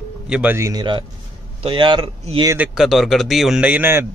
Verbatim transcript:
ये बज ही नहीं रहा है। तो यार ये दिक्कत और कर दी हुंडई ने।